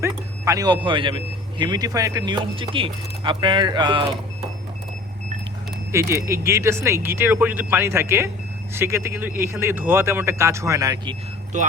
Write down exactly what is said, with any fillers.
পানি অফ হয়ে যাবে। হিউমিডিফায়ার একটা নিয়ম হচ্ছে কি, আপনার এই যে এই গেট আছে না, এই গেটের ওপর যদি পানি থাকে সেক্ষেত্রে কিন্তু এইখান থেকে ধোয়া তেমন একটা কাজ হয় না আর কি। তো